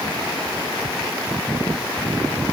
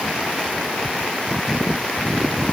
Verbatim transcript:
(no speech)